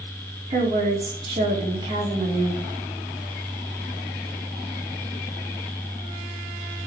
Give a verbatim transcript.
Her words showed them the chasm of need.